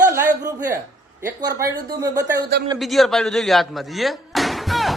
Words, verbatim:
Live proof છે. એક વાર પાડ્યું તું મેં બતાવ્યું તમને, બીજી વાર પાડ્યું જોઈ લો હાથમાંથી.